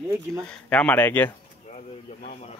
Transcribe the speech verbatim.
Ya marege.